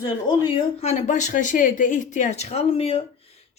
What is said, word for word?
güzel oluyor. Hani başka şeye de ihtiyaç kalmıyor.